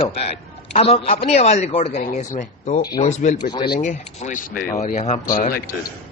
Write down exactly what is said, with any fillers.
अब हम अपनी आवाज रिकॉर्ड करेंगे इसमें, तो वॉइस मेल पे चलेंगे और यहाँ पर